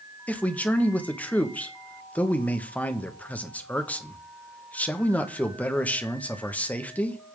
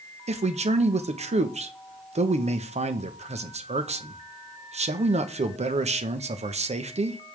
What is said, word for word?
If we journey with the troops, though we may find their presence irksome, shall we not feel better assurance of our safety?